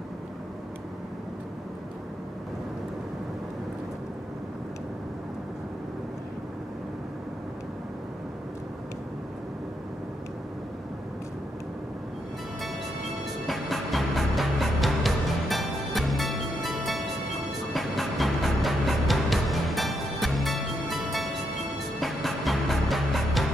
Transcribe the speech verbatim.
(no speech)